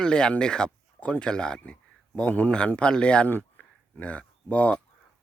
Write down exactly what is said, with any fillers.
เรียนนี่ครับคนฉลาดนี่บ่หุนหันพันเรียนนะบ่